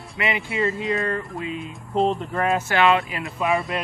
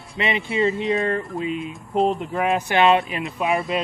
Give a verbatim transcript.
manicured here. We pulled the grass out in the flower bed